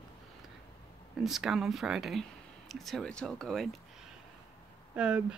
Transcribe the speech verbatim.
and scan on Friday. That's how it's all going. Um,